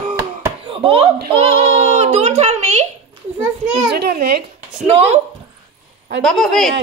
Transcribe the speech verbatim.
Oh, oh, don't tell me. Is it an egg? Snow? Baba, wait.